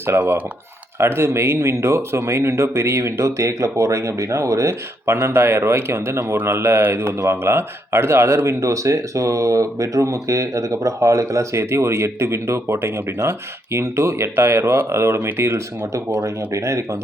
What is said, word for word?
செலவாகும். அடுத்து main window. So main window பெரிய விண்டோ தேக்கில் போடுறீங்க அப்படின்னா ஒரு பன்னெண்டாயிரம் ரூபாய்க்கு வந்து நம்ம ஒரு நல்ல இது வந்து வாங்கலாம். அடுத்து அதர் விண்டோஸு. ஸோ பெட்ரூமுக்கு அதுக்கப்புறம் ஹாலுக்கெல்லாம் சேர்த்து ஒரு எட்டு விண்டோ போட்டிங்க அப்படின்னா இன்ட்டு எட்டாயிரரூவா அதோட மெட்டீரியல்ஸுக்கு மட்டும் போடுறீங்க அப்படின்னா இதுக்கு வந்து